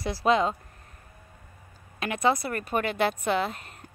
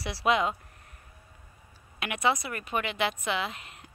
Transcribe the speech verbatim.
as well. And it's also reported that's a